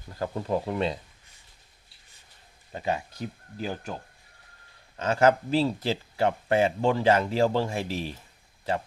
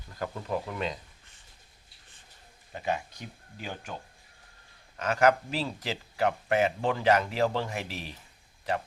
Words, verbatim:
นะครับคุณพ่อคุณแม่แล้วก็คลิปเดียวจบอ่ะครับวิ่งเจ็ดกับแปดบนอย่างเดียวเบิ่งให้ดีจับ